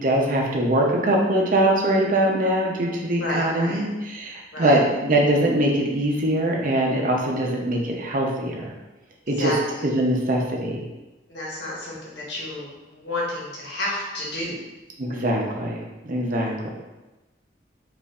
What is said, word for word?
Does have to work a couple of jobs right about now due to the Right, right, economy, but right. that doesn't make it easier, and it also doesn't make it healthier. It just Exactly. is a necessity. That's not something that you're wanting to have to do. Exactly, exactly.